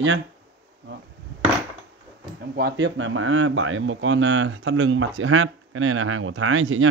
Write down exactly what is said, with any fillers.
nhá. Đó. Em qua tiếp là mã bảy, một con thắt lưng mặt chữ H. Cái này là hàng của Thái anh chị nhá.